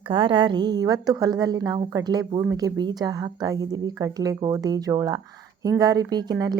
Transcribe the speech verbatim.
ಕಾರ ರೀ ಇವತ್ತು ಹೊಲದಲ್ಲಿ ನಾವು ಕಡಲೆ ಭೂಮಿಗೆ ಬೀಜ ಹಾಕ್ತಾ ಇದ್ದೀವಿ. ಕಡಲೆ, ಗೋಧಿ, ಜೋಳ ಹಿಂಗಾರಿ ಪೀಕಿನಲ್ಲಿ